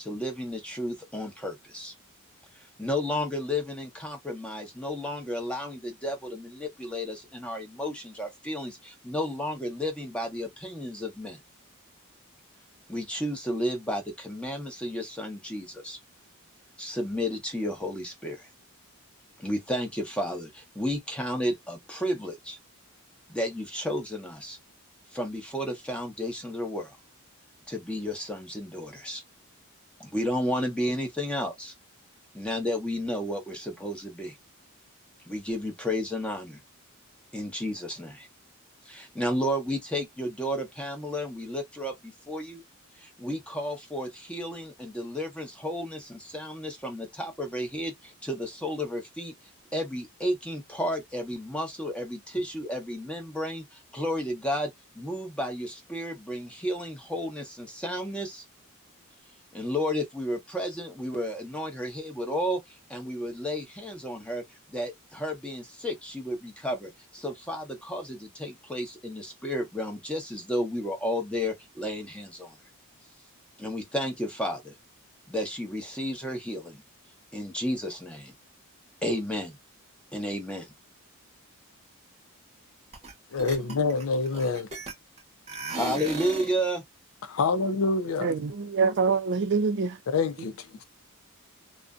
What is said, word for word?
to living the truth on purpose. No longer living in compromise, no longer allowing the devil to manipulate us in our emotions, our feelings, no longer living by the opinions of men. We choose to live by the commandments of your Son, Jesus, submitted to your Holy Spirit. We thank you, Father. We count it a privilege that you've chosen us from before the foundation of the world to be your sons and daughters. We don't want to be anything else now that we know what we're supposed to be. We give you praise and honor in Jesus' name. Now, Lord, we take your daughter Pamela and we lift her up before you. We call forth healing and deliverance, wholeness and soundness from the top of her head to the sole of her feet. Every aching part, every muscle, every tissue, every membrane, glory to God, move by your Spirit, bring healing, wholeness, and soundness. And Lord, if we were present, we would anoint her head with oil and we would lay hands on her, that her being sick, she would recover. So Father, cause it to take place in the spirit realm, just as though we were all there laying hands on her. And we thank you, Father, that she receives her healing in Jesus' name. Amen and amen. Amen, amen. Hallelujah. Hallelujah. Hallelujah. Hallelujah. Thank you, Jesus.